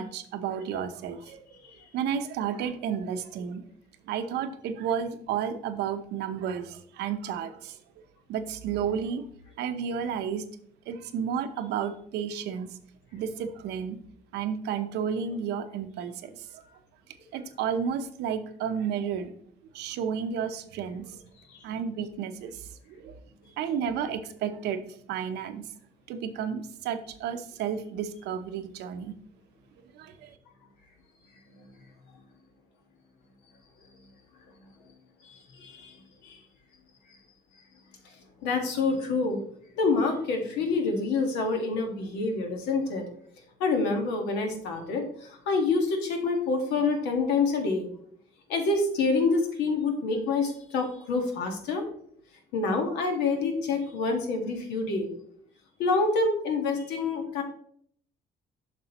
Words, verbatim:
much about yourself. When I started investing, I thought it was all about numbers and charts. But slowly, I realized it's more about patience, discipline, and controlling your impulses. It's almost like a mirror showing your strengths and weaknesses. I never expected finance to become such a self discovery journey. That's so true. The market really reveals our inner behavior, doesn't it? I remember when I started, I used to check my portfolio ten times a day, as if staring the screen would make my stock grow faster. Now I barely check once every few days. Long term investing